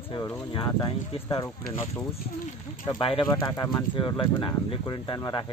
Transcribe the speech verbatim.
मान्छेहरू यहाँ चाहिँ त्यस्ता रोगले नछोओस् र बाहिरबाट आएका मान्छेहरूलाई पनि हामीले क्वारेन्टाइनमा राखेका